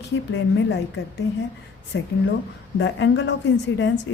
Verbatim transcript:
ही plane में लाई करते हैं। Second law, the angle of incidence